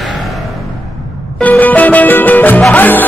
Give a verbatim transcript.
(no speech)